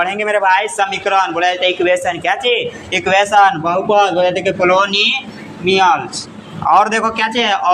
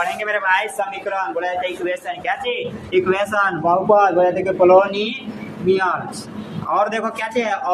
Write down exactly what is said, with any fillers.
पढ़ेंगे मेरे भाई समीकरण, बोला जाता है इक्वेशन। क्या चीज? इक्वेशन, बहुपद बोला जाता है पोलिनोमियल्स। और देखो क्या चीज है